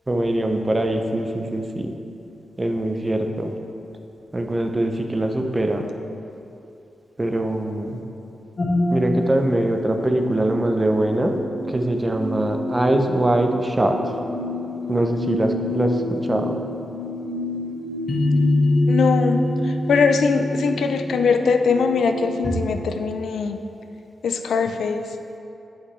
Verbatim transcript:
Como diríamos por ahí, sí, sí, sí, sí, es muy cierto. Algunas veces sí que la supera, pero mira que también me vi otra película lo más de buena que se llama Eyes Wide Shut. No sé si las la has escuchado. No, pero sin, sin querer cambiarte de tema, mira que al fin sí me terminé Scarface.